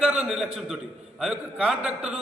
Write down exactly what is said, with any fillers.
నిర్లక్ష్యంతో ఆ యొక్క కాంట్రాక్టర్